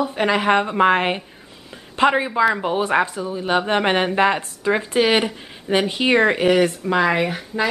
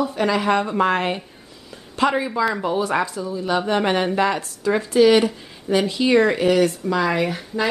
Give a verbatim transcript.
And I have my Pottery Barn bowls. I absolutely love them. And then that's thrifted. And then here is my nice